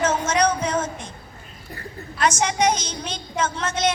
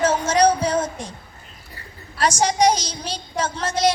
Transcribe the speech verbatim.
डोंगर उभे होते. अशातही मी डगमगले